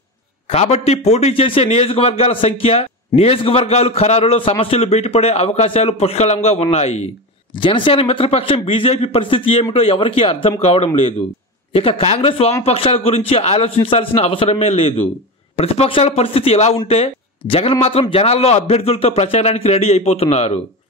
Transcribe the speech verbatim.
కాబట్టి పోటీ చేసే నియోజకవర్గాల సంఖ్య, నియోజకవర్గాలు ఖరారులో సమస్యలు బయటపడే అవకాశాలు పుష్కలంగా ఉన్నాయి. జనసేన మిత్రపక్షం బీజేపీ పరిస్థితి ఏమిటో ఎవరికీ అర్థం కావడం లేదు. ఇక కాంగ్రెస్ వామపక్షాల గురించి ఆలోచించాల్సిన అవసరమే లేదు. ప్రతిపక్షాల పరిస్థితి ఇలా ఉంటే జగన్ మాత్రం జనాల్లో అభ్యర్థులతో ప్రచారానికి రెడీ అయిపోతున్నారు.